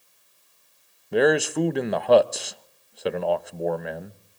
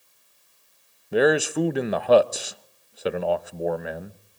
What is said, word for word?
"There is food in the huts," said an ox-boar man.